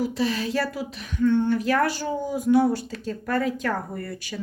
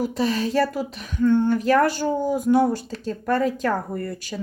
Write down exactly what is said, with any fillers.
Тут, я тут в'яжу, знову ж таки, перетягуючи